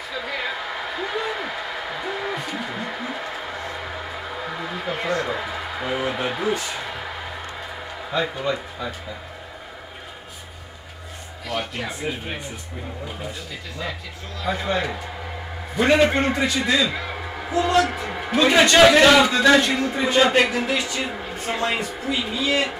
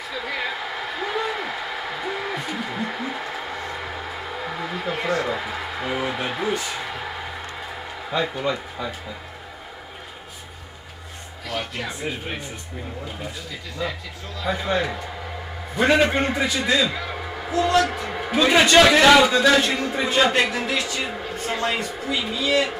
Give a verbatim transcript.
Still here. Wait, with the douche. Hai, cu light, hai, hai. O atingeri, vrei să spui acolo așa. Hai, fraiere. Băi, nene, pe eu nu trece de el. Cum mă? Nu trecea de el, te dea și nu trecea. Până te gândești ce să mai spui mie.